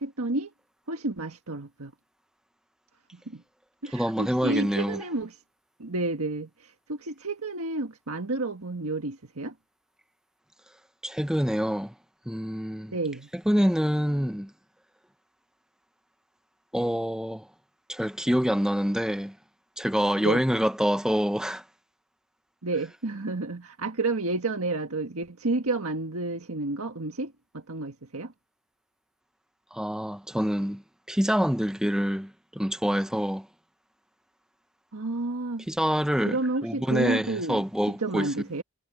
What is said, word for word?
했더니 훨씬 맛있더라고요. 저도 한번 혹시 해봐야겠네요. 최근에 혹시 네네 혹시 최근에 혹시 만들어 본 요리 있으세요? 최근에요. 음, 네. 최근에는 어, 잘 기억이 안 나는데 제가 네. 여행을 갔다 와서 네. 아, 그럼 예전에라도 이게 즐겨 만드시는 거, 음식? 어떤 거 있으세요? 아, 저는 피자 만들기를 좀 좋아해서 아, 피자를 그러면 혹시 오븐에 해서 도우도 직접 먹고 있습니다. 만드세요?